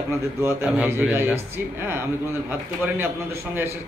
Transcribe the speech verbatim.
আপনাদের দোয়াতে আমি এই জায়গায় এসেছি। হ্যাঁ, আমি কোনোদিন ভাবতে পারিনি আপনাদের সঙ্গে এসে